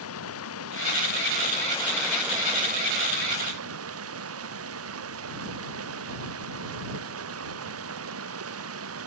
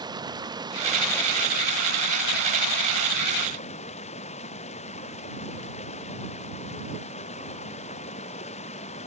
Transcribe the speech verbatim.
(no speech)